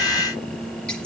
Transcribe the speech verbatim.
(no speech)